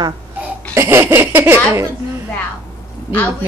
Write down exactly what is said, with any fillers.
I would move out. You I would